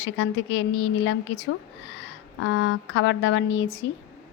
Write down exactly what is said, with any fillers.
সেখান থেকে নিয়ে নিলাম কিছু খাবার দাবার নিয়েছি।